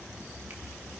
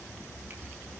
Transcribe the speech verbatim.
(no speech)